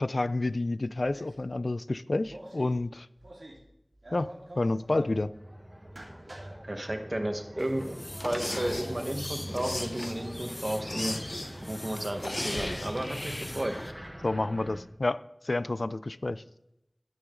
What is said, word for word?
vertagen wir die Details auf ein anderes Gespräch und ja, hören uns bald wieder. Perfekt, Dennis. Falls äh, ich mal Input brauche oder du mal Input brauchst, dann rufen wir uns einfach zusammen. Aber hat mich gefreut. So machen wir das. Ja, sehr interessantes Gespräch.